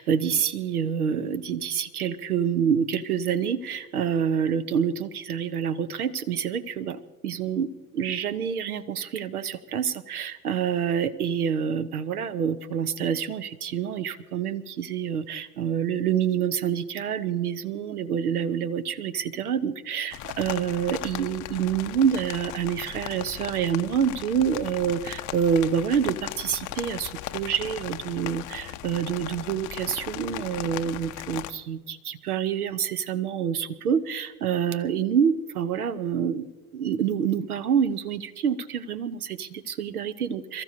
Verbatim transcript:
bah, d'ici, heu, d'i d'ici quelques, mmh, quelques années, heu, le temps le temps qu'ils arrivent à la retraite. Mais c'est vrai que, bah, ils ont jamais rien construit là-bas sur place, heu et heu, bah, voilà, heu, pour l'installation effectivement, il faut quand même qu'ils aient, heu heu, le le minimum syndical, une maison, les voi la la voiture et cetera. Donc, heu, ils ils nous demandent à à mes frères et sœurs et à moi de, heu heu, bah, voilà, de participer à ce projet, heu, de, heu, de de relocation, heu, donc heu, qui qui qui peut arriver incessamment, heu, sous peu. Heu et nous, enfin voilà, heu, n nos nos parents, ils nous ont éduqués en tout cas vraiment dans cette idée de solidarité. Donc